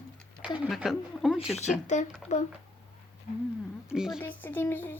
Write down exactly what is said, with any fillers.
Bakalım o mu çıktı? Çıktı bu. Hmm, iyi. Burada istediğimiz